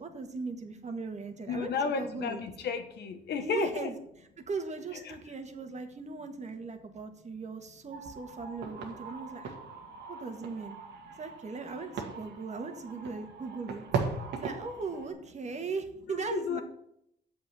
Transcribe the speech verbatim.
what does it mean to be family oriented? I went now went to go and be checking. Yes, because we we're just talking and she was like, you know, one thing I really like about you, you're so, so family oriented. And I was like, what does it mean? It's like, okay, let, I went to Google, I went to Google it, Google it. It's like, oh, okay. That is my